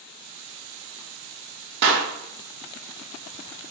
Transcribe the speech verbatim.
(no speech)